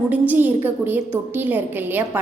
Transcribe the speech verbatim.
முடிஞ்சு இருக்கக்கூடிய தொட்டியில் இருக்கு இல்லையா